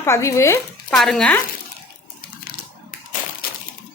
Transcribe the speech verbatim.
பதிவு பாருங்க.